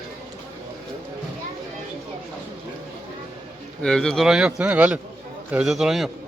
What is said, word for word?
Evde duran yok değil mi Galip? Evde duran yok.